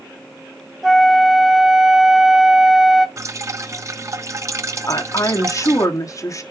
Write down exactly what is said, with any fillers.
I I am sure, Mister